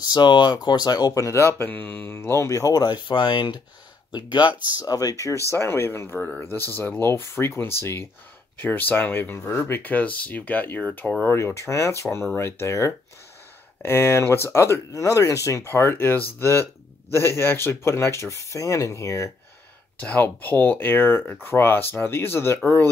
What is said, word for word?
So, of course, I open it up, and lo and behold, I find the guts of a pure sine wave inverter. This is a low-frequency pure sine wave inverter because you've got your toroidal transformer right there. And what's other another interesting part is that they actually put an extra fan in here to help pull air across. Now, these are the early